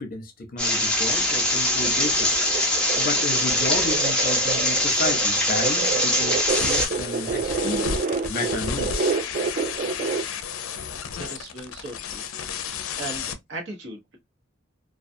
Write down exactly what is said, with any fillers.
confidence technology jobs often create data, but the job is important in society. Balance between skills and identity matter most. That is very so true. And attitude